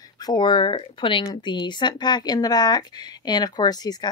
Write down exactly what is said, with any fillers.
for putting the scent pack in the back. And of course, he's got